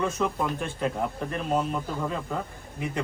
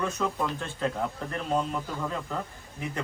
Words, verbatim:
ষোলোশো পঞ্চাশ টাকা আপনাদের মন মতো ভাবে আপনারা নিতে